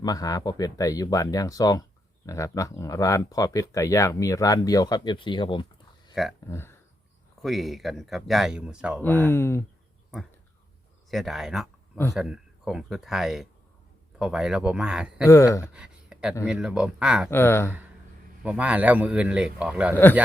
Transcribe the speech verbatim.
มาหาพ่อเพชรได้อยู่บ้านย่างซองนะครับเนาะร้านพ่อเพชรไก่ย่างมีร้านเดียวครับ เอฟ ซี ครับผมก็คุยกันกับย่ายอยู่มื้อเช้าว่าเสียดายเนาะว่าฉันคงสุดท้ายพอไหวแล้วบ่มาเออแอดมินแล้วบ่มาเออบ่มาแล้วมื้ออื่นเลขออกแล้ว